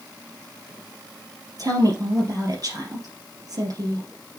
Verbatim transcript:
"Tell me all about it, child," said he.